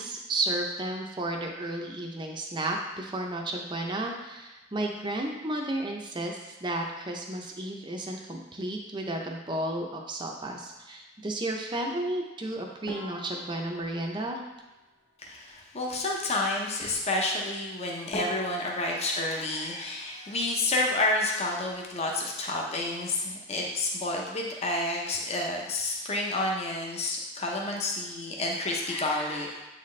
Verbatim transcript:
served them for the early evening snack before Noche Buena. My grandmother insists that Christmas Eve isn't complete without a bowl of sopas. Does your family do a pre Noche Buena merienda? Well, sometimes, especially when everyone arrives early, we serve our riscado with lots of toppings. It's boiled with eggs, uh, spring onions, calamansi, and crispy garlic.